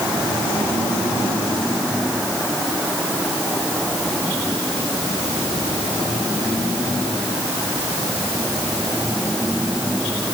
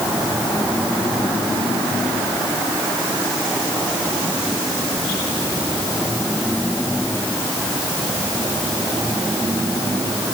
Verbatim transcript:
(no speech)